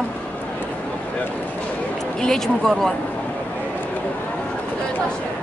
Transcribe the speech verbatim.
И лечим горло.